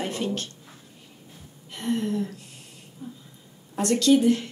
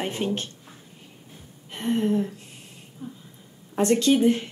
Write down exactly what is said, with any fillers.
I think. Uh, as a kid,